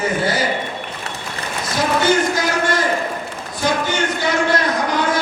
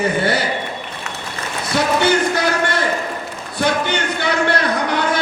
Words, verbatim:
है। छत्तीसगढ़ में छत्तीसगढ़ में हमारे